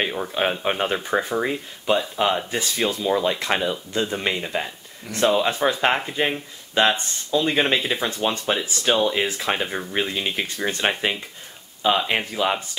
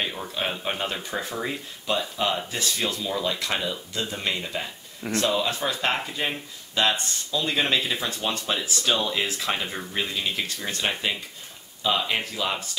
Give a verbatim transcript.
or uh, another periphery, but uh, this feels more like kind of the, the main event. Mm-hmm. So as far as packaging, that's only going to make a difference once, but it still is kind of a really unique experience, and I think uh, Ansi Labs